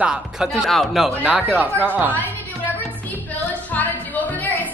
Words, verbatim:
Stop. Cut no, this out. No, knock it off. Uh-uh.